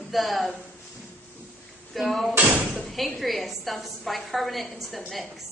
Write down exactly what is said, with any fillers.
the, go, the pancreas dumps bicarbonate into the mix.